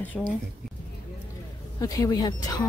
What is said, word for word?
Okay, we have Tom.